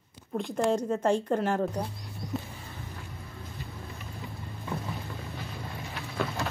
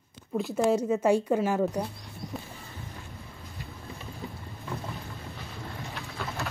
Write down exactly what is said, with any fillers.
पुढची तयारी त्या ताई करणार होत्या.